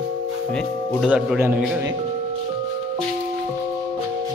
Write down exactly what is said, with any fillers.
මේ උඩ තට්ටුවට යන එක මේ